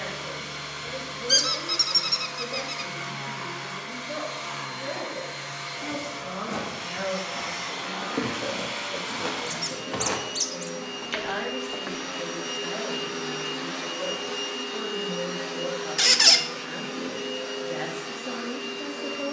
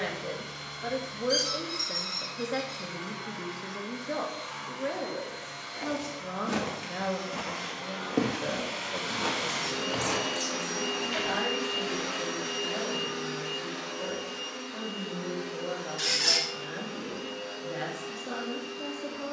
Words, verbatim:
method, but its work in defense of productivity produces a result. Rarely. How strong the smell of the kitchen makes me feel, said Susan. "And I was thinking that the smell of the meals was important before the meals or about the person after. That's disarming, I suppose."